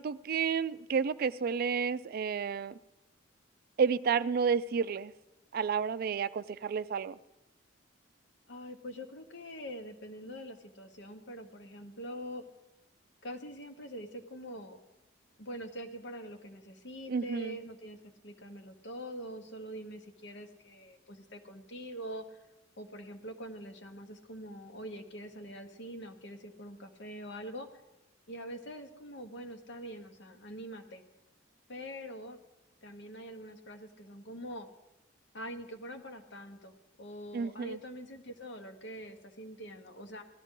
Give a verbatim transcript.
¿tú qué, qué es lo que sueles eh, evitar no decirles a la hora de aconsejarles algo? Ay, pues yo creo que dependiendo de la situación, pero por ejemplo, casi siempre se dice como, bueno, estoy aquí para lo que Ujú, necesites, no tienes que explicármelo todo, solo dime si quieres que pues esté contigo. O por ejemplo, cuando les llamas es como, oye, ¿quieres salir al cine o quieres ir por un café o algo? Y a veces es como, bueno, está bien, o sea, anímate. Pero también hay algunas frases que son como, ay, ni que fuera para tanto. O, ay, yo ujú, también sentí ese dolor que estás sintiendo. O sea,